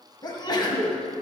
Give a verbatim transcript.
(no speech)